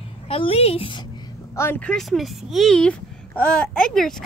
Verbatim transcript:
At least on Christmas Eve, uh, Edgar's